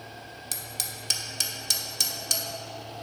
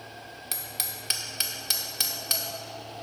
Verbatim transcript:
(no speech)